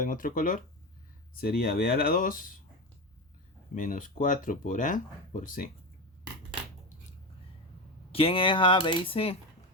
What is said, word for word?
en otro color, sería b a la dos menos cuatro por a por c. ¿Quién es a, b y c?